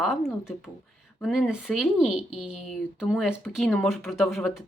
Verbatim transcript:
Ну, типу, вони не сильні, і тому я спокійно можу продовжувати